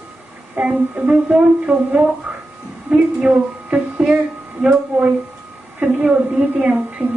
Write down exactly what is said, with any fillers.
And we want to walk with you, to hear your voice, to be obedient to you.